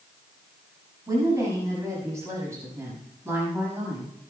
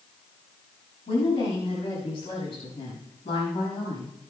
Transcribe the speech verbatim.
When the dame had read these letters with him, line by line,